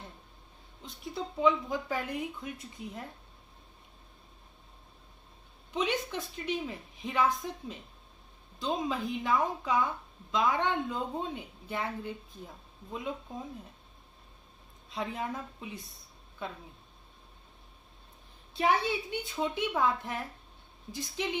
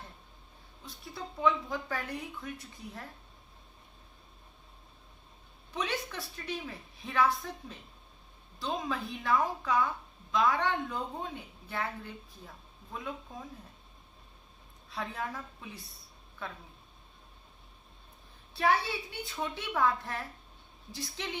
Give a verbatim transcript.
है, उसकी तो पोल बहुत पहले ही खुल चुकी है। पुलिस कस्टडी में हिरासत में दो महिलाओं का बारह लोगों ने गैंग रेप किया। वो लोग कौन है? हरियाणा पुलिस कर्मी। क्या ये इतनी छोटी बात है जिसके लिए